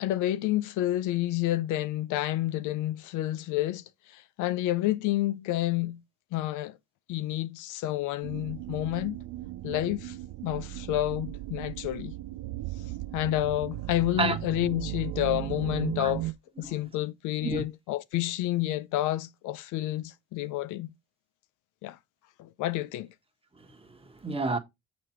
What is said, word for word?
and waiting feels easier than time didn't feels waste, and everything came uh, in its uh, one moment. Life uh, flowed naturally, and uh, I will reach it a moment of simple period of fishing a task of feels rewarding. Yeah, what do you think? Yeah,